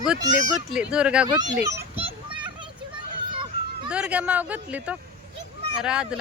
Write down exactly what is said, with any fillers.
गुतली गुतली दुर्गा गुतली दुर्गा माव गुतली तो राजला